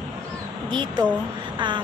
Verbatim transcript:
dito, um,